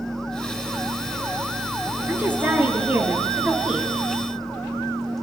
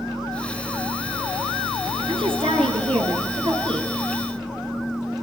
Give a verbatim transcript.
I'm just dying to hear it. It's okay.